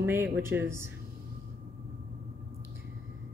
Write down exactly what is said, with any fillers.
Mate, which is